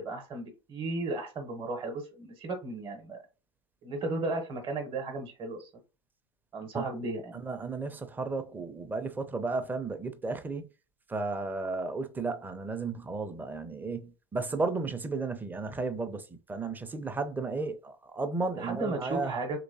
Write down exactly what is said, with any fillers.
تبقى احسن بكتير، احسن بمراحل. بص سيبك من يعني ما... ان انت تفضل قاعد في مكانك ده حاجه مش حلوه الصراحه، انصحك بيها يعني. انا انا نفسي اتحرك و- وبقالي فتره بقى فاهم بقى جبت اخري. فقلت لا انا لازم خلاص بقى يعني ايه. بس برضو مش هسيب اللي انا فيه، انا خايف برضو اسيب، فانا مش هسيب لحد ما ايه اضمن ان لحد انا ما تشوف معايا. حاجه